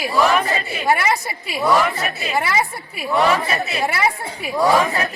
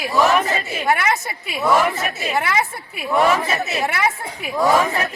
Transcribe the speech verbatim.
ओम शक्ति पराशक्ति ओम शक्ति पराशक्ति ओम शक्ति पराशक्ति ओम शक्ति।